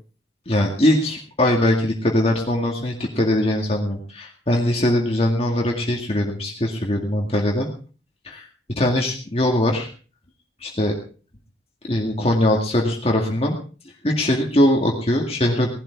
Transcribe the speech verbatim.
Yani ilk ay belki dikkat edersin, ondan sonra hiç dikkat edeceğini sanmıyorum. Ben lisede düzenli olarak şey sürüyordum, bisiklet sürüyordum Antalya'da. Bir tane ş- yol var işte, e, Konyaaltı Sarısu tarafından. Üç şerit yol akıyor. Şehre